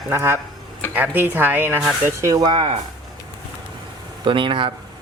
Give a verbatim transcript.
นะครับแอปที่ใช้นะครับจะชื่อว่าตัวนี้นะครับ